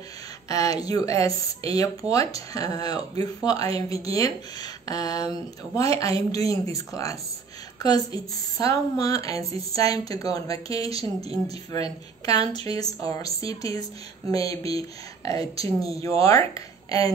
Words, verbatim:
uh, U S airport. Uh, before I begin, um, why I am doing this class? Because it's summer and it's time to go on vacation in different countries or cities, maybe uh, to New York. And